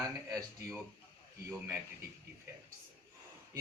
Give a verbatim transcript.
एस्टियोकियोमेट्रिक defects.